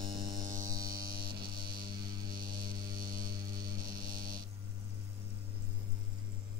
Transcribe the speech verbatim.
(no speech)